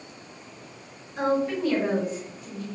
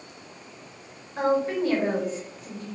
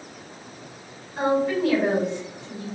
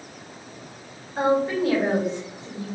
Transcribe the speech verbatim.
Oh, bring me a rose, said he.